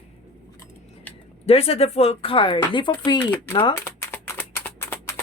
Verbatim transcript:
There's a default card. Leap of faith, no?